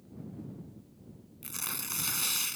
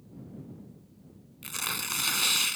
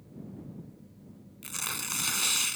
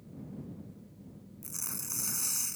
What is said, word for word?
(no speech)